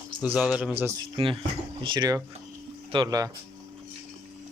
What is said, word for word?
Buzalarımıza sütünü içiriyor. Dur la.